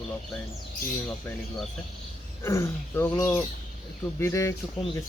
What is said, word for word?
Offline, premium offline এগুলো আছে। তো ওগুলো একটু বিডে একটু কম গেছে।